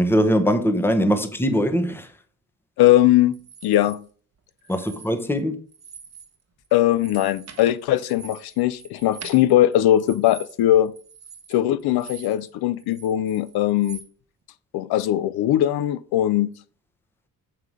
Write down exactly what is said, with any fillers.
Ich würde auf jeden Fall Bankdrücken reinnehmen. Machst du Kniebeugen? Ähm, ja. Machst du Kreuzheben? Ähm, nein. Also Kreuzheben mache ich nicht. Ich mache Kniebeugen, also für, für, für Rücken mache ich als Grundübung ähm, also Rudern und